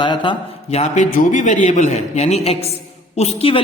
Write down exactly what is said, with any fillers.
आया था, यहाँ पे जो भी वेरिएबल है यानी x उसकी